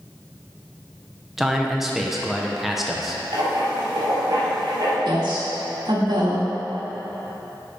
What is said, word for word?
Time and space glided past us. Yes, a bell.